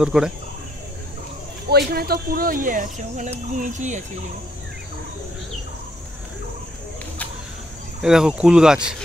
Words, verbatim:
তোর করে ওইখানে তো পুরো ইয়ে আছে, ওখানে নিচুই আছে। এই দেখো কুল গাছ।